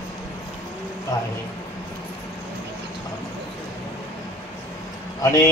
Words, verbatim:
आहे आणि